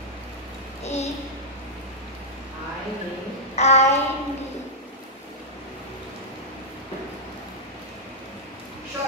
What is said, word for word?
E. I need. I need.